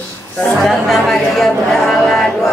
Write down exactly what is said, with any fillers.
Santa Maria Bunda Allah,